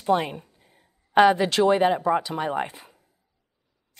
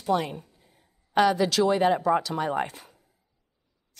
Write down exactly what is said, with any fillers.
explain uh, the joy that it brought to my life.